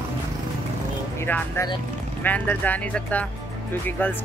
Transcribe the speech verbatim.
तो मीरा अंदर है, मैं अंदर जा नहीं सकता क्योंकि गर्ल्स